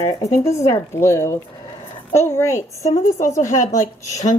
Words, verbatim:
I think this is our blue. Oh, right. Some of this also had like chunky